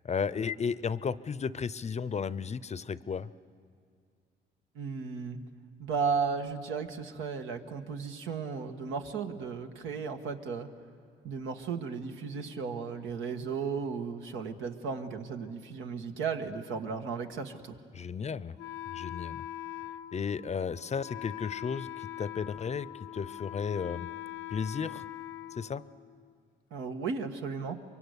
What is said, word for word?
Heu et et et encore plus de précision dans la musique, ce serait quoi? Mmh, bah, je dirais que ce serait la composition de morceaux, de créer en fait, heu, des morceaux, de les diffuser sur, heu, les réseaux ou sur les plateformes comme ça de diffusion musicale et de faire de l'argent avec ça surtout. Génial, génial et heu, ça, c'est quelque chose qui t'appellerait, qui te ferait, hem, plaisir, c'est ça? Heu, oui, absolument.